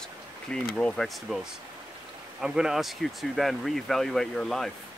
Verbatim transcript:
clean raw vegetables. I'm going to ask you to then reevaluate your life.